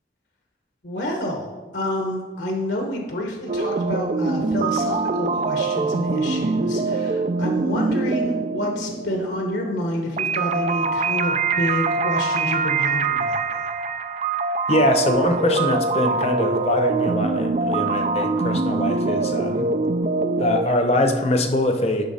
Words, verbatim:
Well, um, I know we briefly talked about uh, philosophical questions and issues. I'm wondering what's been on your mind, if you've got any kind of big questions you've been pondering lately. Yeah, so one question that's been kind of bothering me a lot lately in my in personal life is um, uh, are lies permissible if they